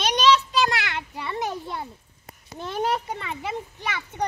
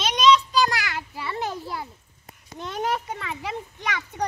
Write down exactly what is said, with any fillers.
నేనేస్తే మాత్రం వెయ్యాలి. నేనేస్తే మాత్రం క్లాప్స్